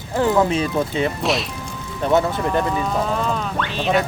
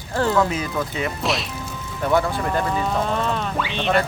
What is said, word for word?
แล้วก็มีตัวเทปด้วยแต่ว่าน้องเชเบตได้เป็นดินสอแล้วก็ได้